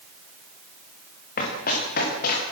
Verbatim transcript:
(no speech)